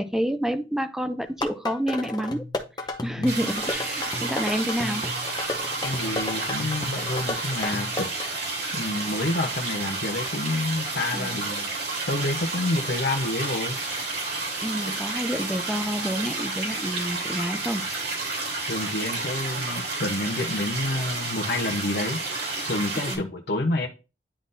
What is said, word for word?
thấy mấy ba con vẫn chịu khó nghe mẹ mắng. Dạo này em thế nào? Thì em là mới vào trong này làm việc đấy, cũng xa gia đình, đâu đấy có một thời gian gì ấy rồi. Ừ, có hay điện về cho bố mẹ với lại chị gái không? Thường thì em sẽ tuần em điện đến một hai lần gì đấy, thường mình sẽ kiểu buổi tối mà em.